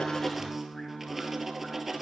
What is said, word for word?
(no speech)